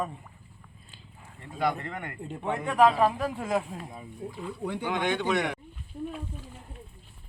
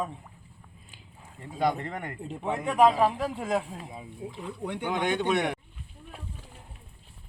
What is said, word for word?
জাল দিবা না ওইতে জাল টানতেন চলে আসে ওইতে পড়ে